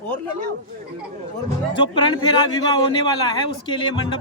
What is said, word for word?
और ले लो। जो प्रण फेरा विवाह होने वाला है उसके लिए मंडप